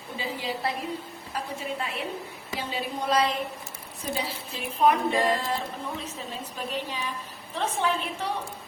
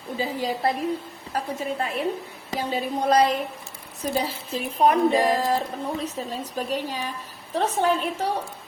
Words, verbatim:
udah ya tadi aku ceritain yang dari mulai sudah jadi founder, penulis dan lain sebagainya. Terus selain itu